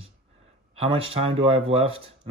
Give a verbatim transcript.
How much time do I have left?